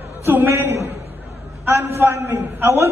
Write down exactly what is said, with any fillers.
to many and find me. I want